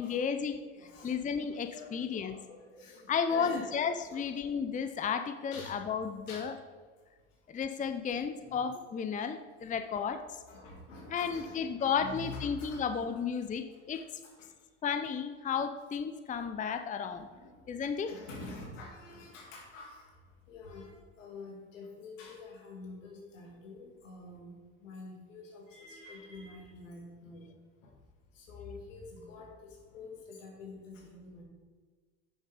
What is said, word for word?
Engaging listening experience. I was just reading this article about the resurgence of vinyl records, and it got me thinking about music. It's funny how things come back around, isn't it? Yeah, uh, definitely I have noticed that too. Um, my nephew is obsessed with vinyl right now. So he's got this whole setup in his living room.